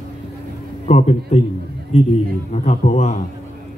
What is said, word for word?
ก็เป็นติ่งที่ดีนะครับเพราะว่า